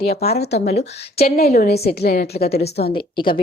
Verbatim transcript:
పార్వతమ్మలు చెన్నైలోనే settle అయినట్లుగా తెలుస్తోంది. ఇక